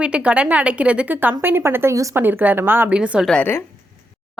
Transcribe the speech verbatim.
வீட்டு கடனை அடைக்கிறதுக்கு கம்பெனி பணத்தை யூஸ் பண்ணியிருக்கிறாருமா அப்படின்னு சொல்கிறாரு.